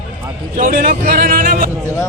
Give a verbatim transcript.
जेवढी नको करा ना